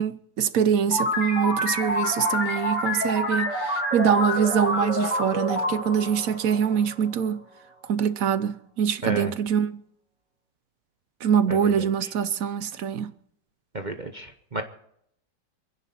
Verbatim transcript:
experiência com outros serviços também e consegue me dar uma visão mais de fora, né? Porque quando a gente tá aqui é realmente muito complicado. A gente fica É, dentro de um, de uma é bolha, de uma verdade. situação estranha. É verdade. Mas